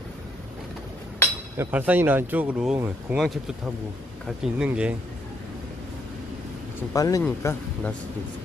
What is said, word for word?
발산이나 안쪽으로 공항철도 타고 갈 수 있는 게 좀 빠르니까 날 수도 있어.